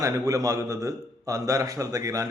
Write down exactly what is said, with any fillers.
അനുകൂലമാകുന്നത് അന്താരാഷ്ട്ര തലത്തിൽ ഇറാൻ